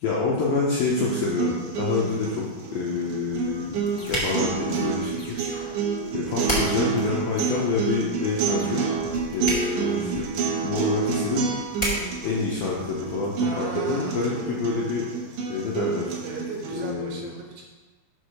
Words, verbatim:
Ya, orada ben şeyi çok seviyorum. Daha önce de çok, eee, defalarca izlediğim şeydir. Eee, Fatih Özel, Nihat Baytar ve bir beyefendi, eee, Mor ve Ötesi'nin en iyi şarkıları falan toparladı. Garip bir böyle bir, eee, ne derler? Evet, evet, güzel bir başarılı bir